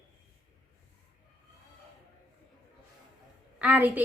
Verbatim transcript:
આ રીતે